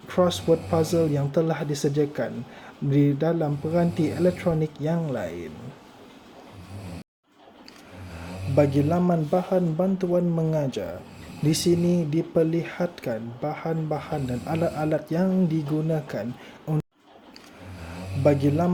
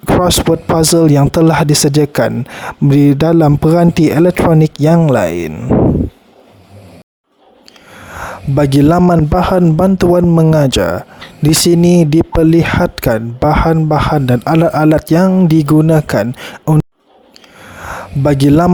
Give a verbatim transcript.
crossword puzzle yang telah disediakan di dalam peranti elektronik yang lain. Bagi laman bahan bantuan mengajar, di sini diperlihatkan bahan-bahan dan alat-alat yang digunakan untuk bagi laman